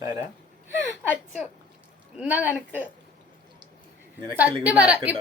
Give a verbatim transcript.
അച്ചു എന്നാ നിനക്ക് സത്യം പറ